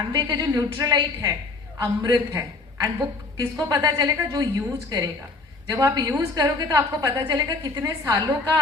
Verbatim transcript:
तांबे के जो न्यूट्रलाइट है अमृत है, एंड वो किसको पता चलेगा? जो यूज करेगा। जब आप यूज करोगे तो आपको पता चलेगा कितने सालों का